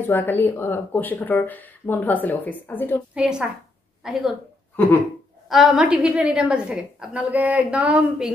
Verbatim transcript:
যোৱাকালি কৌশিকহঁতৰ বন্ধ আছিল অফিচ আজিতো হেই চাহ আহি গ'ল আমাৰ টিভিটো এনি টাইম বাজি থাকে আপোনালোকে একদম